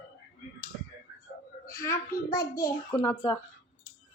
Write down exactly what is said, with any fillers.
Happy birthday. कुणाचा?